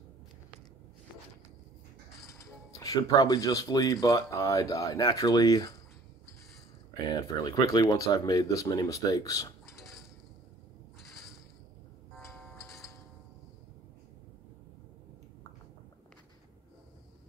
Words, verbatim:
Should probably just flee, but I die naturally and fairly quickly once I've made this many mistakes.